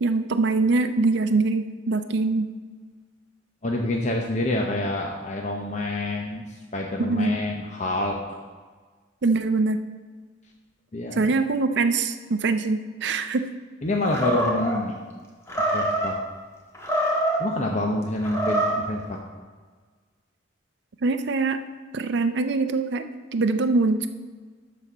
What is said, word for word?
yang pemainnya dia sendiri baking. Oh, dibikin seri sendiri ya, kayak Iron Man, Spider-Man, Hulk. Bener-bener. Yeah. Soalnya aku ngefans, ngefans sih. Ini malah kalau ngefans Pak. Emang kenapa kamu bisa ngefans Pak? Soalnya saya keren aja gitu, kayak tiba-tiba muncul